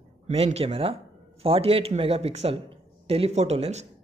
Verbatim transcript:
Main camera forty-eight megapixel telephoto lens